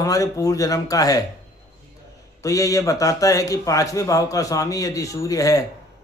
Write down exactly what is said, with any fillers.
हमारे पूर्व जन्म का है। तो ये ये बताता है कि पांचवें भाव का स्वामी यदि सूर्य है